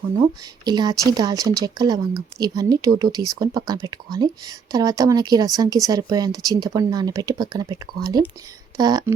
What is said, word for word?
Spoon ఇలాచి, దాల్చిన చెక్క, లవంగం ఇవన్నీ టూ టూ తీసుకొని పక్కన పెట్టుకోవాలి. తర్వాత మనకి రసంకి సరిపోయేంత చింతపండు నానబెట్టి పక్కన పెట్టుకోవాలి.